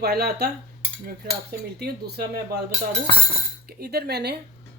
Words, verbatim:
उबाला आता। मैं फिर आपसे मिलती हूँ। दूसरा मैं बात बता दूँ कि इधर मैंने